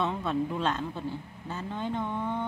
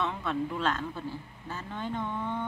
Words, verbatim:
น้องก่อนดูหลานก่อนเนี่ยหลานน้อยน้อย